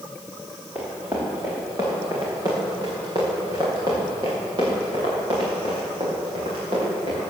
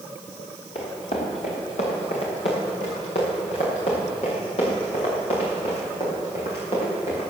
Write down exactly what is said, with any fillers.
(no speech)